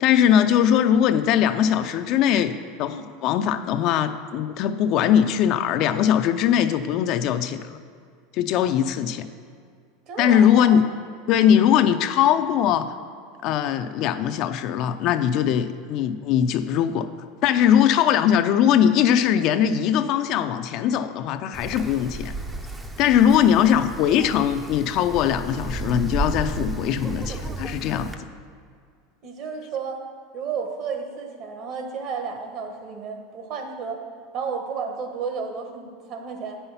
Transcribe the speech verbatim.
但是呢，就是说如果你在两个小时之内的往返的话，嗯，他不管你去哪儿，两个小时之内就不用再交钱了，就交一次钱。但是如果你对你如果你超过呃两个小时了，那你就得你你就如果。但是如果超过两个小时，如果你一直是沿着一个方向往前走的话，它还是不用钱。但是如果你要想回程，你超过两个小时了，你就要再付回程的钱，它是这样子。也就是说，如果我付了一次钱，然后接下来两个小时里面不换车，然后我不管坐多久都是三块钱，